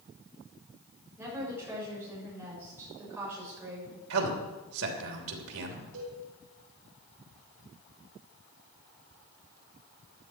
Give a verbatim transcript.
Never the treasures in her nest, the cautious grave. Helen sat down to the piano.